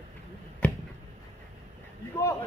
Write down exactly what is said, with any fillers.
이거